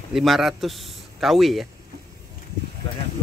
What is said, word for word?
lima ratus K W ya. Banyak.